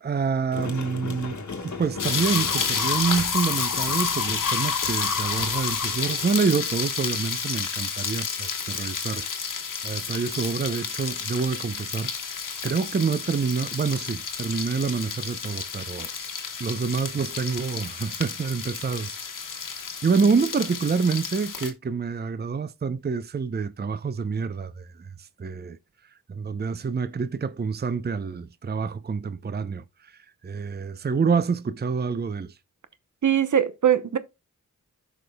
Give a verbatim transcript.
Am, pues también súper bien fundamentado por los temas que, que aborda en sus libros. No he leído todos, obviamente, me encantaría este, revisar a detalle su obra. De hecho, debo de confesar, creo que no he terminado, bueno, sí, terminé El Amanecer de Todo, pero los demás los tengo empezados. Y bueno, uno particularmente que, que me agradó bastante es el de Trabajos de Mierda, de, este, en donde hace una crítica punzante al trabajo contemporáneo. Eh, seguro has escuchado algo de él. Sí, se, pues,